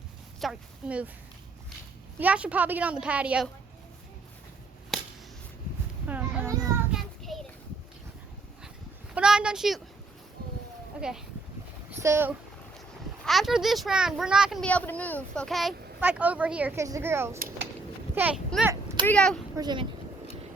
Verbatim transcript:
Sorry, move. You guys should probably get on the patio. Hold on, hold on, hold on. Hold on, don't shoot. Okay. So, after this round, we're not going to be able to move, okay? Like over here, because the girls. Okay, here we go. We're zooming.